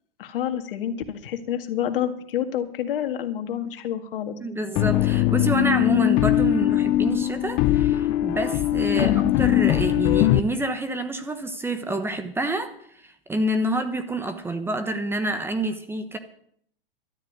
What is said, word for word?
خالص يا بنتي، بتحسي نفسك بقى ضغط كيوتة وكده، لا الموضوع مش حلو خالص. بالظبط. بصي وانا عموما برضو من محبين الشتاء، بس آه، اكتر يعني الميزه الوحيده اللي انا بشوفها في الصيف او بحبها ان النهار بيكون اطول، بقدر ان انا انجز فيه